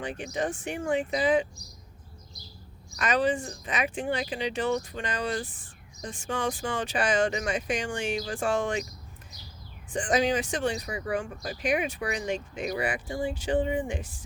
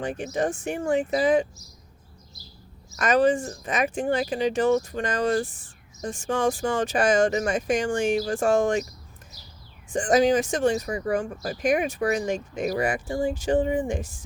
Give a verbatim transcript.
Like, it does seem like that. I was acting like an adult when I was a small, small child, and my family was all like, so, I mean, my siblings weren't grown, but my parents were, and they, they were acting like children. They